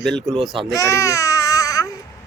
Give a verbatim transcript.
बिल्कुल वो सामने खड़ी है।